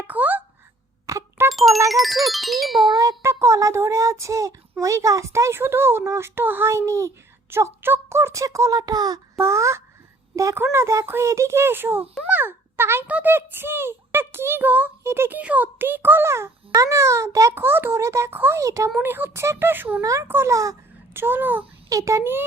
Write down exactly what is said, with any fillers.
দেখো একটা কলা গাছে কি বড় একটা কলা ধরে আছে। ওই গাছটাই শুধু নষ্ট হয়নি, চকচক করছে কলাটা। বাহ, দেখো না, দেখো এদিকে এসো। মা, তাই তো দেখছি। এটা কি গো? এটা কি সত্যিই কলা? না না, দেখো ধরে দেখো, এটা মনে হচ্ছে একটা সোনার কলা। চলো এটা নিয়ে